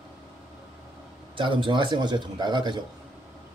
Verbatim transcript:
揸咁上下先，我再同大家繼續